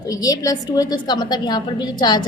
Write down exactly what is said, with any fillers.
तो ये plus two है, तो इसका मतलब यहाँ पर भी जो चार्ज